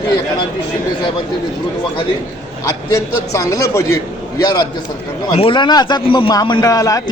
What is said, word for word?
एकनाथजी शिंदे साहेबांच्या नेतृत्वाखाली अत्यंत चांगलं बजेट या राज्य सरकारनं मुलांना आता महामंडळाला